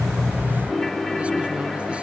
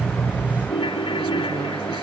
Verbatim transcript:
This was known as the